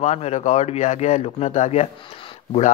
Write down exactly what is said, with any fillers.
में रुकावट भी आ गया, लुकनत आ गया, बुढ़ा